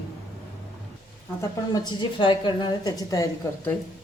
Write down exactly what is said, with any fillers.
आता आपण मच्छी जी फ्राय करणार आहे त्याची तयारी करतोय.